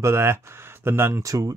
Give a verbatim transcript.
there, the Nun to